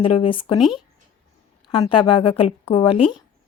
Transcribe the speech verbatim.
ఇందులో వేసుకొని అంతా బాగా కలుపుకోవాలి.